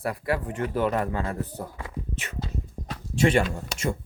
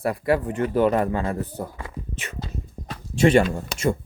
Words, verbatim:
صفقه وجود دارد من دوستا. چو چو جانور چو